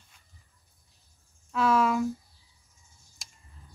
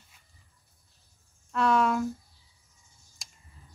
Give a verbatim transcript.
uh,